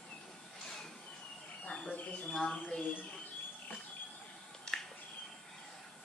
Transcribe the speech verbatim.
tạm biệt cái ngon thì